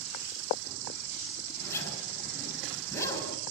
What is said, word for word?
(no speech)